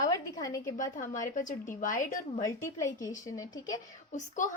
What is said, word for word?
power दिखाने के बाद हमारे पास जो डिवाइड और मल्टीप्लिकेशन है, ठीक है, उसको